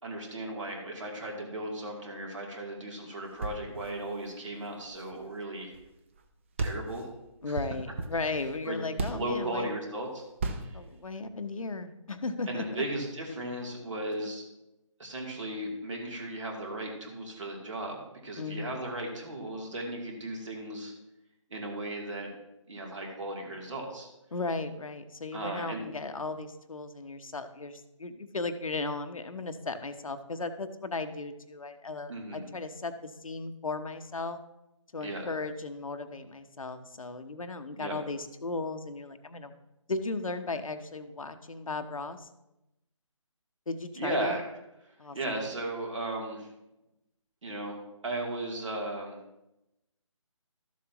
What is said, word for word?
understand why if I tried to build something or if I tried to do some sort of project, why it always came out so really terrible. Right, right. You're like, like oh low man, quality what, results. What happened here? And the biggest difference was essentially making sure you have the right tools for the job. Because if you have the right tools, then you can do things in a way that you have high quality results. Right, right. So you went Uh, out and and get all these tools and yourself. You're s- you, you feel like you're, you know, I'm, gonna- I'm going to set myself because that, that's what I do too. I, I uh, I hmm try to set the scene for myself to yeah, encourage and motivate myself. So you went out and got all yeah. these tools, and you're like, I'm gonna. Did you learn by actually watching Bob Ross? Did you try Yeah, that? yeah. Awesome. So, um, you know, I was um